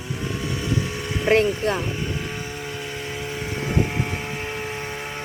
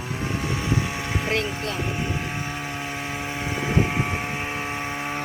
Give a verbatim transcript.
เร่งเครื่อง